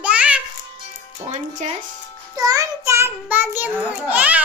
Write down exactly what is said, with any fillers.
পঞ্চাশ পঞ্চাশ ভাগের মধ্যে